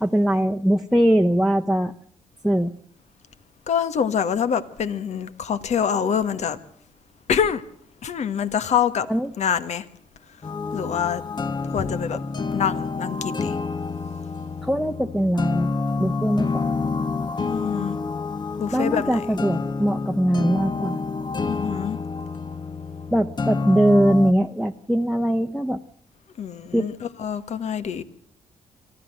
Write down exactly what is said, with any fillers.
เอาเป็นไลน์บุฟเฟ่ต์หรือว่าจะเสิร์ฟก็สงสัยว่าถ้าแบบเป็นค็อกเทล hour มันจะ มันจะเข้ากับงานไหมหรือว่าควรจะไปแบบนั่งนั่งกินดีเขาว่าน่าจะเป็นร้านบุฟเฟ่ต์มากกว่าบุฟเฟ่ต์แบบไหนสะดวกเหมาะกับงานมากกว่าแบบแบบเดินอย่างเงี้ยอยากกินอะไรก็แบบอืมเออก็ง่ายดี